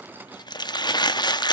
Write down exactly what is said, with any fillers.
(no speech)